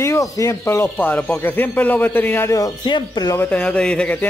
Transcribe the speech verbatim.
Siempre los paro, porque siempre los veterinarios, siempre los veterinarios te dicen que tienen